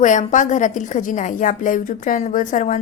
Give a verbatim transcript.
स्वयंपाकघरातील खजिना या आपल्या यूट्यूब चॅनलवर सर्वांचं